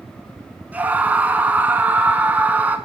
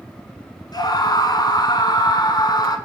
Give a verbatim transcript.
(no speech)